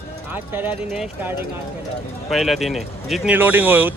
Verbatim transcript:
आज पहला दिन है, स्टार्टिंग आज पहला दिन है। जितनी लोडिंग हो